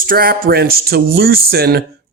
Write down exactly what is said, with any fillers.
strap wrench to loosen